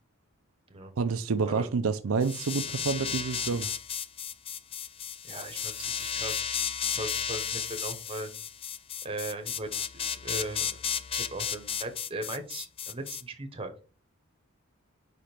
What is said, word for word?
Ja. Fandest du überraschend, dass Mainz so gut performt hat diese Saison? Ja, ich fand es richtig krass. Voll, voll hätte nochmal, äh, ich wollte, äh, ich hab auch dann Mainz, äh, Mainz am letzten Spieltag.